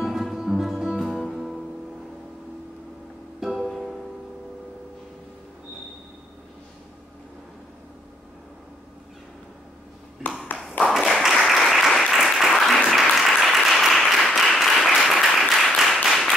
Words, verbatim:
(no speech)